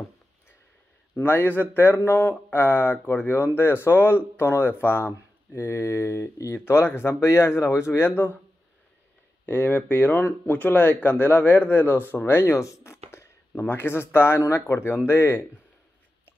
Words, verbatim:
Nayes eterno, acordeón de sol, tono de fa. Eh, y todas las que están pedidas se las voy subiendo. Eh, me pidieron mucho la de Candela Verde de los Hondureños. Nomás que esa está en un acordeón de,